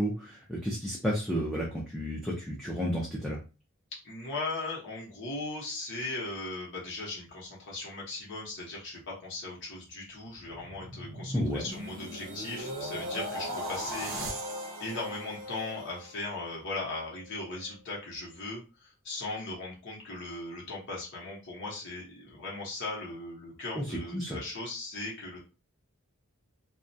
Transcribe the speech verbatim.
Heu, qu'est-ce qui se passe, heu, voilà, quand tu toi, tu tu rentres dans cet état-là? Moi, en gros, c'est, heu, bah, déjà, j'ai une concentration maximum, c'est-à-dire que je vais pas penser à autre chose du tout. Je vais vraiment être concentré Ouais. sur mon objectif. Ça veut dire que je peux passer énormément de temps à faire, heu, voilà, à arriver au résultat que je veux, sans me rendre compte que le le temps passe. Vraiment, pour moi, c'est vraiment ça le le cœur Oh, c'est de cool de la ça. chose, c'est que le